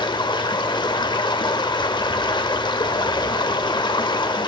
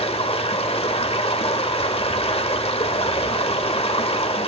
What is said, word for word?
(no speech)